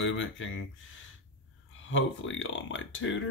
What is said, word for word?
Movement can hopefully go on my tutor.